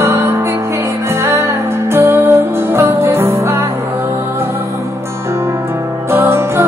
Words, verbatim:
(no speech)